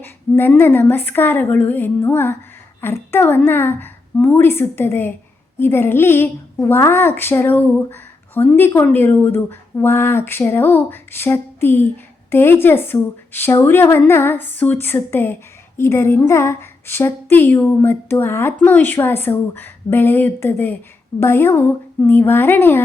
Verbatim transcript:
ನನ್ನ ನಮಸ್ಕಾರಗಳು ಎನ್ನುವ ಅರ್ಥವನ್ನು ಮೂಡಿಸುತ್ತದೆ. ಇದರಲ್ಲಿ ವಾ ಅಕ್ಷರವು ಹೊಂದಿಕೊಂಡಿರುವುದು. ವಾ ಅಕ್ಷರವು ಶಕ್ತಿ, ತೇಜಸ್ಸು, ಶೌರ್ಯವನ್ನು ಸೂಚಿಸುತ್ತೆ. ಇದರಿಂದ ಶಕ್ತಿಯು ಮತ್ತು ಆತ್ಮವಿಶ್ವಾಸವು ಬೆಳೆಯುತ್ತದೆ. ಭಯವು ನಿವಾರಣೆಯಾಗುತ್ತದೆ.